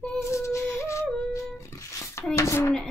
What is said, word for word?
I think I'm gonna